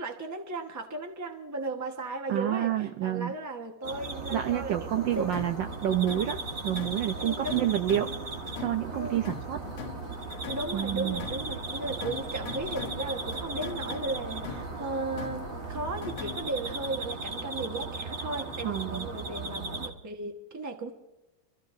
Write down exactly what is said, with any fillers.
loại kem đánh răng, hộp kem đánh răng bình thường bà xài bà dùng ấy. À, là, là cái là, là tôi dạng như kiểu công ty của bà là dạng đầu mối đó, đầu mối là để cung cấp nguyên vật liệu cho những công ty sản xuất. Đúng rồi, đúng rồi, đúng rồi. Nhưng mà tôi cảm thấy thì thật ra là cũng không đến nỗi là uh, khó, thì chỉ có điều là hơi gọi là cạnh tranh về giá cả thôi. Tại vì mọi người đều làm nỗ lực, vì cái này cũng